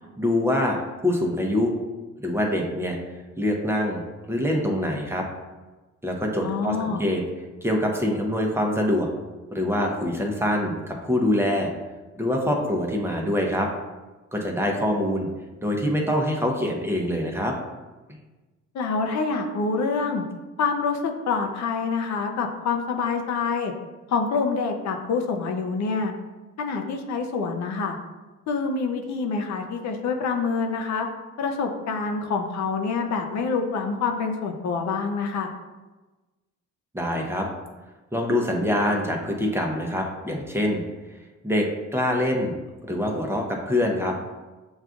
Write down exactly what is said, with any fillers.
ดูว่าผู้สูงอายุหรือว่าเด็กเนี่ยเลือกนั่งหรือเล่นตรงไหนครับแล้วก็จอ๋อดข้อสังเกตเกี่ยวกับสิ่งอำนวยความสะดวกหรือว่าคุยสั้นๆกับผู้ดูแลหรือว่าครอบครัวที่มาด้วยครับก็จะได้ข้อมูลโดยที่ไม่ต้องให้เขาเขียนเองเลยนะครับ แล้วถ้าอยากรู้เรื่องความรู้สึกปลอดภัยนะคะกับความสบายใจของกลุ่มเด็กกับผู้สูงอายุเนี่ยขณะที่ใช้สวนนะคะคือมีวิธีไหมคะที่จะช่วยประเมินนะคะประสบการณ์ของเขาเนี่ยแบบไม่ลุกล้ำความเป็นส่วนตัวบ้างนะคะได้ครับลองดูสัญญาณจากพฤติกรรมนะครับอย่างเช่นเด็กกล้าเล่นหรือว่าหัวเราะกับเพื่อนครับ